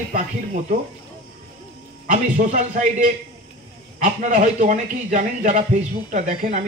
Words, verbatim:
পাখির মতো আমি সোশ্যাল সাইডে আপনারা হয়তো অনেকেই জানেন যারা ফেসবুকটা দেখেন, আমি